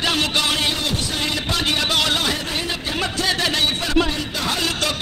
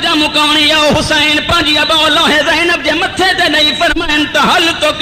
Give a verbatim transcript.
मुकानी या हुसैन पंजी अबो लोहे ज़ैनब जे मथे ते नहीं फरमाइन त हल तो